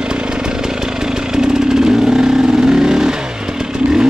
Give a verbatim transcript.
(no speech)